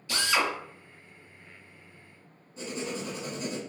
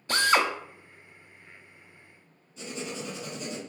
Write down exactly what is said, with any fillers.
(no speech)